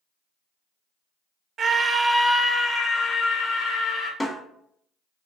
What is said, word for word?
(no speech)